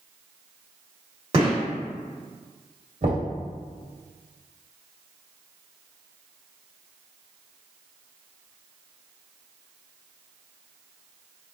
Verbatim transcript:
(no speech)